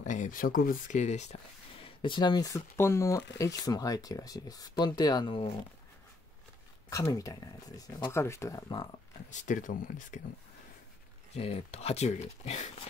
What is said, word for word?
えー、植物系でしたね。でちなみにすっぽんのエキスも入ってるらしいです。すっぽんってあの亀みたいなやつですね。わかる人はまあ知ってると思うんですけども、えっと爬虫類